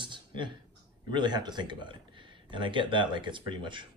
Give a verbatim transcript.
yeah, you really have to think about it. And I get that, like, it's pretty much